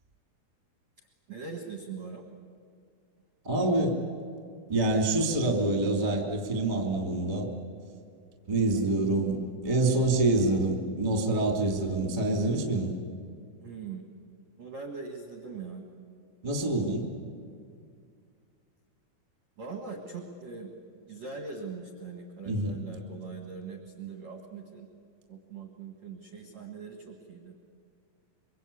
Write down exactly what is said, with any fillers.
Neler izliyorsun bu ara? Abi yani şu sıra böyle özellikle film anlamında ne izliyorum? En son şey izledim. Nosferatu izledim. Sen izlemiş miydin? Hmm. Bunu ben de izledim ya. Nasıl buldun? Vallahi çok e, güzel yazılmıştı hani Hı hı. karakterler, olayların hepsinde bir alt metin okumak mümkün. Şey sahneleri çok iyiydi.